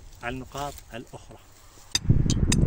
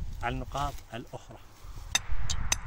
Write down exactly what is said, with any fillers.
على النقاط الأخرى.